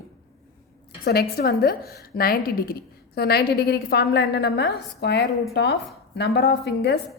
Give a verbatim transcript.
So next வந்து ninety degree. So ninety டிகிரிக்கு formula என்ன, நம்ம square root of number of fingers